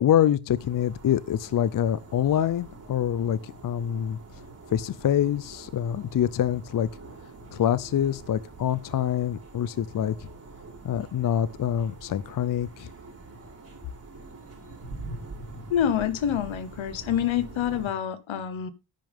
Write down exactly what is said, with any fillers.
where are you taking it? it it's like uh, online or like um, face-to-face? Uh, do you attend like classes like on time, or is it like uh, not um, synchronic? No, it's an online course. I mean, I thought about um